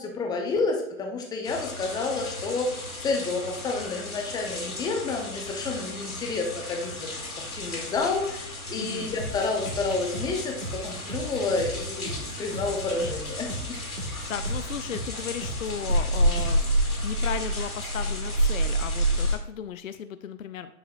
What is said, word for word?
Всё провалилось, потому что я бы сказала, что цель была поставлена изначально неверно. Мне совершенно неинтересно ходить в этот спортивный зал. И я старалась старалась месяц, потом сплюнула и признала поражение. Так, ну слушай, ты говоришь, что, э, неправильно была поставлена цель. А вот как ты думаешь, если бы ты, например